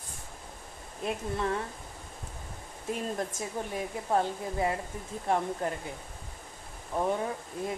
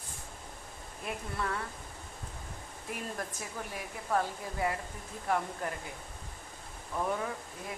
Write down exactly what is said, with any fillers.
एक माँ तीन बच्चे को लेके पाल के बैठती थी काम करके, और ये